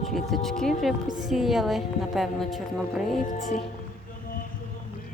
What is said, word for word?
Квіточки вже посіяли, напевно, чорнобривці.